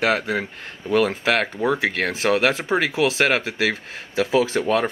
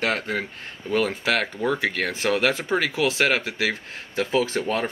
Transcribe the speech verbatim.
that, then it will in fact work again. So that's a pretty cool setup that they've, the folks at Water